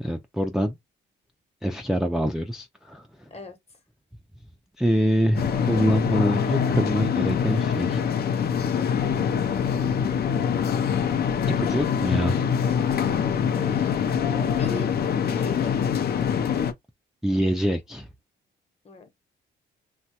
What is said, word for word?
Evet, buradan efkara bağlıyoruz. Evet. Ee, kullanmadan önce kırman gereken şey. İpucu yok mu ya? Değil. Değil. Yiyecek. Evet.